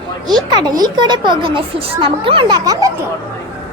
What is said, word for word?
ഈ കടലിൽ കൂടെ പോകുന്ന ഫിഷ് നമുക്കും ഉണ്ടാക്കാൻ പറ്റും.